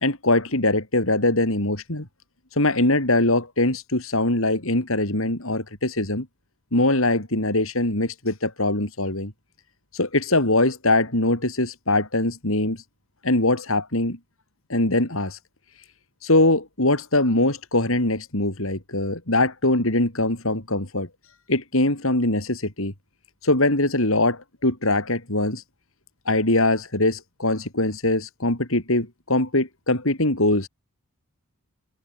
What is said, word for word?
and quietly directive rather than emotional. So my inner dialogue tends to sound like encouragement or criticism, more like the narration mixed with the problem solving. So it's a voice that notices patterns, names, and what's happening, and then asks. So, what's the most coherent next move? Like uh, that tone didn't come from comfort, it came from the necessity. So, when there is a lot to track at once, ideas, risk, consequences, competitive, compete, competing goals,